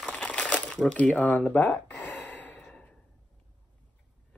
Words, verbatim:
Rookie on the back.